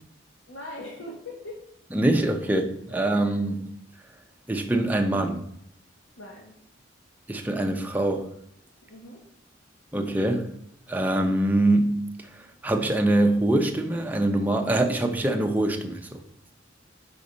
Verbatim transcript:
Nein. Nicht? Okay. Ähm, ich bin ein Mann. Nein. Ich bin eine Frau. Mhm. Okay. Ähm, habe ich eine hohe Stimme? Eine normal? Äh, ich habe hier eine hohe Stimme, so.